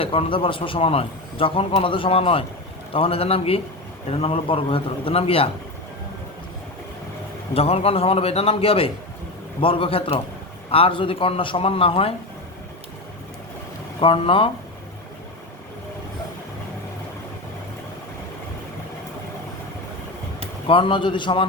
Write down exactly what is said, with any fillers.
কর্ণতে পরস্পর সমান হয়, যখন কর্ণতে সমান হয় তখন এদের নাম কি? এটার নাম হলো বর্গক্ষেত্র। এটার নাম কি? যখন কর্ণ সমান হবে এটার নাম কি হবে? বর্গক্ষেত্র। আর যদি কর্ণ সমান না হয়, কর্ণ কর্ণ যদি সমান